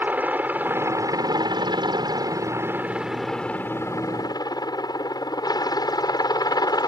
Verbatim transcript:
(no speech)